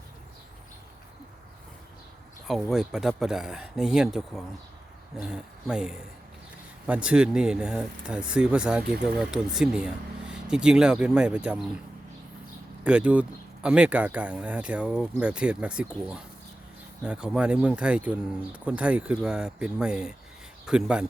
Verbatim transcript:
เอาไว้ประดับประดาในเฮียนเจ้าของนะฮะไม่บ้านชื่นนี่นะฮะถ้าซื้อภาษาอังกฤษก็ว่าต้นซิเนียจริงๆแล้วเป็นไม้ประจำเกิดอยู่อเมริกากลางนะฮะแถวแบบประเทศเม็กซิโกนะเขามาในเมืองไทยจนคนไทยคิดว่าเป็นไม้พื้นบ้าน